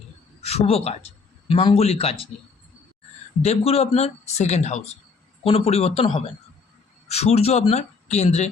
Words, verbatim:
শুভ কাজ, মাঙ্গলিক কাজ নিয়ে। দেবগুরু আপনার সেকেন্ড হাউসে, কোনো পরিবর্তন হবে না। সূর্য আপনার কেন্দ্রে